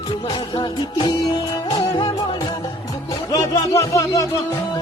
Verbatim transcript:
Dua, dua, dua, dua, dua.